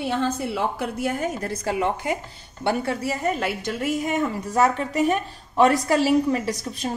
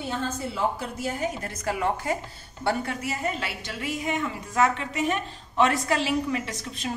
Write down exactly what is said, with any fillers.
यहाँ से लॉक कर दिया है, इधर इसका लॉक है, बंद कर दिया है, लाइट जल रही है, हम इंतजार करते हैं और इसका लिंक मैं डिस्क्रिप्शन